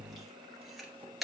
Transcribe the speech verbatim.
(no speech)